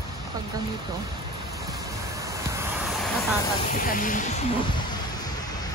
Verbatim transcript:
pag ganito, matatagsikan yung ismo.